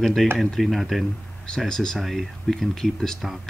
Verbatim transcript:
Ganda yung entry natin sa S S I. We can keep the stock